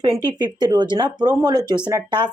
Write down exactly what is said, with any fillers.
twenty fifth రోజున ప్రోమోలో చూసిన టాస్క్